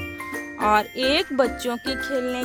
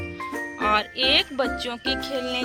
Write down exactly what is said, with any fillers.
और एक बच्चों के खेलने